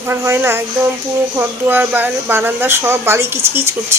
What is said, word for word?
আর হয় না, একদম পুরো ঘর দুয়ার বারান্দা সব বালি কিচকিচ করছে।